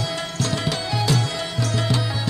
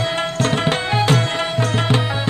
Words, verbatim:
(no speech)